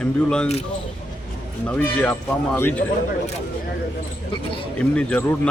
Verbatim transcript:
ambulance નવી જે આપવામાં આવી છે એમની જરૂર